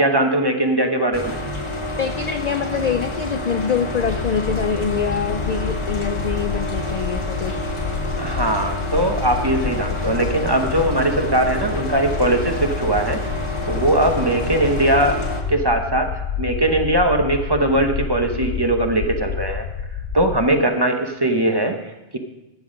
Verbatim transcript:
क्या जानते हो मेक इन इंडिया के बारे में? मेक इन इंडिया मतलब यही ना कि जितने जो प्रोडक्ट होने चाहिए इंडिया की इंडियन से ही बनने चाहिए सब। हाँ, तो आप ये सही जानते हो, लेकिन अब जो हमारी सरकार है ना, उनका एक पॉलिसी स्विफ्ट हुआ है, वो अब मेक इन इंडिया के साथ साथ मेक इन इंडिया और मेक फॉर द वर्ल्ड की पॉलिसी ये लोग अब लेके चल रहे हैं। तो हमें करना इससे ये है कि